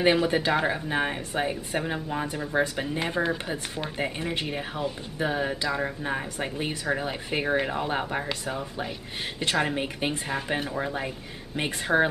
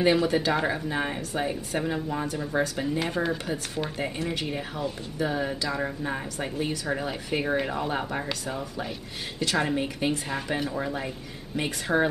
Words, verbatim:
And then with the Daughter of Knives, like Seven of Wands in reverse, but never puts forth that energy to help the Daughter of Knives, like leaves her to like figure it all out by herself, like to try to make things happen, or like makes her